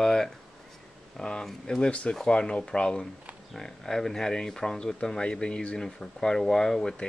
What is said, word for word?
but um, it lifts the quad no problem. I, I haven't had any problems with them. I've been using them for quite a while with the